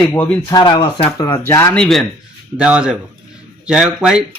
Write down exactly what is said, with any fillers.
Bobbin ছাড়াও আছে, আপনারা যা নিবেন দেওয়া যাবে। যাই হোক ভাই,